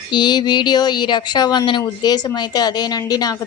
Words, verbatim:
ఈ వీడియో ఈ రక్షాబంధన్ ఉద్దేశం అయితే అదేనండి. నాకు